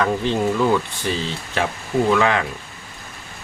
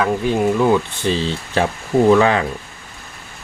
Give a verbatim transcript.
ทางวิ่งรูดสี่จับคู่ล่าง